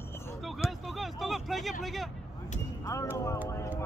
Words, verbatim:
Still good, still good, still good. Play again, play again. I don't know what I want.